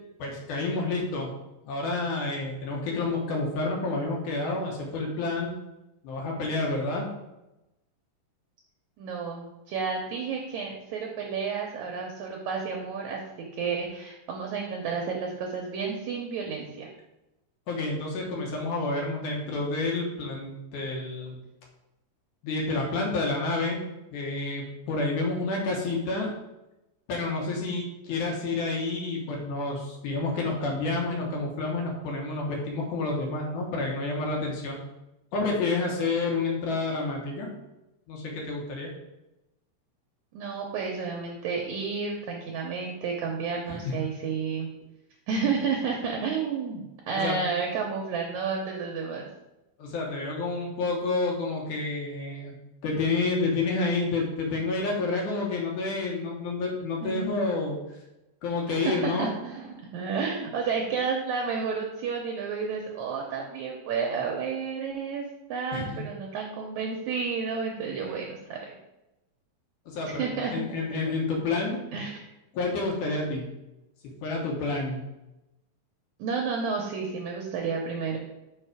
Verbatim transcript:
Pues caímos, listo. Ahora eh, tenemos que camu- camuflarnos como habíamos quedado. Ese fue el plan. No vas a pelear, ¿verdad? No, ya dije que cero peleas, ahora solo paz y amor, así que vamos a intentar hacer las cosas bien sin violencia. Ok, entonces comenzamos a movernos dentro del plan, del, de, de la planta de la nave. Eh, por ahí vemos una casita, pero no sé si quieras ir ahí y pues nos, digamos que nos cambiamos y nos camuflamos y nos ponemos, nos vestimos como los demás, ¿no? Para que no llamar la atención. ¿O prefieres hacer una entrada dramática? No sé qué te gustaría. No, pues obviamente ir tranquilamente, cambiarnos y ahí sí O sea, ah, camuflarnos de los demás. o sea, te veo como un poco como que te tienes, te tienes ahí, te, te tengo ahí la correa como que no te, no, no te, no te dejo como que ir, ¿no? O sea, es que das la mejor opción y luego dices, oh, también puede haber esta, pero no tan convencido. Entonces yo, bueno, está bien. O sea, pero en, en, en, en tu plan, ¿cuál te gustaría a ti? Si fuera tu plan. No, no, no, sí, sí, me gustaría primero.